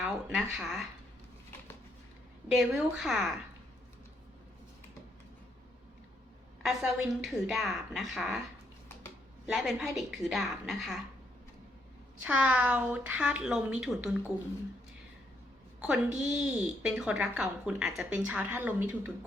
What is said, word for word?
เอานะคะเดวิลค่ะอัศวินถือดาบนะคะและเป็นไพ่เด็กถือดาบนะคะชาวธาตุลมมิถุนตุลกุมคนที่เป็นคนรักเก่าของคุณอาจจะเป็นชาวธาตุลมมิถุนตุล